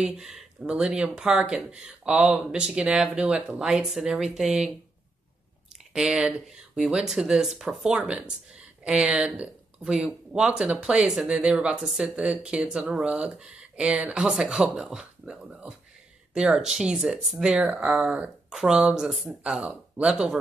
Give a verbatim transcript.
Millennium Park and all Michigan Avenue at the lights and everything. And we went to this performance and we walked in a place and then they were about to sit the kids on a rug. And I was like, oh, no, no, no. There are Cheez-Its. There are crumbs, uh, leftover